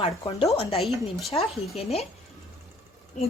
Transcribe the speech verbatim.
ಮಾಡಿಕೊಂಡು ಒಂದು ಐದು ನಿಮಿಷ ಹೀಗೇ